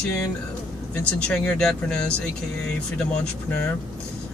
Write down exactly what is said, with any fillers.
Vincent Cheng here, Dadpreneurs, aka Freedom Entrepreneur.